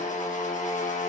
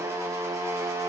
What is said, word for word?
(no speech)